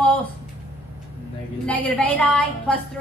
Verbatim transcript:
Negative eight i plus three.